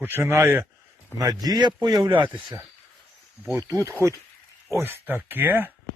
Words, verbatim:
починає надія появлятися, бо тут хоч ось таке